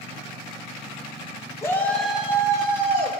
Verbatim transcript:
(no speech)